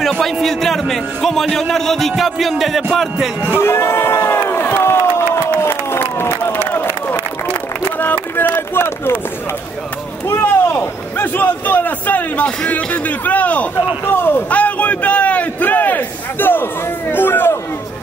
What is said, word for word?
Pero para infiltrarme como Leonardo DiCaprio en The Departed. Para la primera de cuartos. ¡Uno! ¡Me ayudan todas las almas en el Hotel del Prado! ¡Estamos todos! ¡A la cuenta de tres, dos, uno!